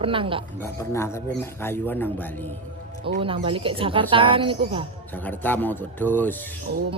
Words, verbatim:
Pernah nggak? Nggak pernah, tapi mek kayuan nang Bali. Oh, nang Bali kayak Jakarta niku, Pak. Jakarta mau terus. Oh.